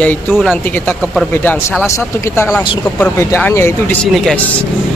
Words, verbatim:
Yaitu nanti kita ke perbedaan. Salah satu kita langsung ke perbedaan yaitu di sini guys.